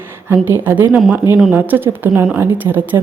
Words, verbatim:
అంటే అదేనమ్మా నేను నచ్చ చెప్తున్నాను అని శరత్చంద్ర